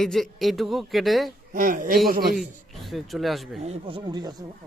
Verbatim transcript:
এই যে এইটুকু কেটে হ্যাঁ এই চলে আসবে, এই পশম উঠে যাচ্ছে।